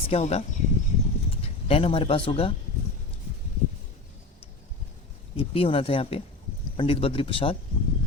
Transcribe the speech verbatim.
क्या होगा, टेन हमारे पास होगा, ये पी होना था यहाँ पे, पंडित बद्री प्रसाद।